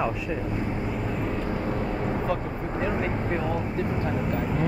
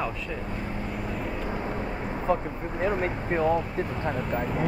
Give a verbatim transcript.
Oh shit. Fucking, they don't make you feel all different kind of guys.